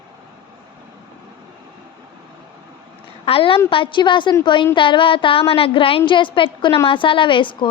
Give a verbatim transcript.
అల్లం పచ్చి వాసన పోయిన తర్వాత మనం గ్రైండ్ చేసి పెట్టుకున్న మసాలా వేసుకో